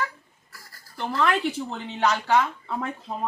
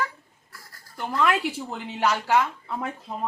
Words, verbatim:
তোমায় কিছু বলিনি লালকা, আমায় ক্ষমা